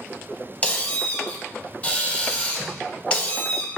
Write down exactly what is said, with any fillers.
(no speech)